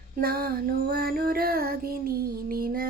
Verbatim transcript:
ನಾನು ಅನುರಾಗಿನಿ ನಿನ